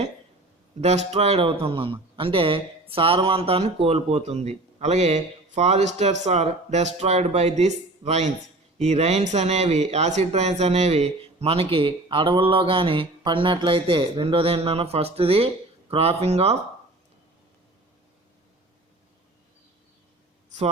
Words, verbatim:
Destroyed అవుతుందన్న, అంటే సారవంతాన్ని కోల్పోతుంది. అలాగే foresters are destroyed by this rains. ఈ రైన్స్ అనేవి, యాసిడ్ రైన్స్ అనేవి మనకి అడవుల్లో కానీ పడినట్లయితే, రెండోది ఏంటన్నా, ఫస్ట్ది క్రాపింగ్ ఆఫ్